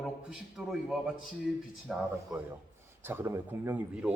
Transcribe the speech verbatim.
구십 도로 이와 같이 빛이 나아갈 거예요. 자, 그러면 공룡이 위로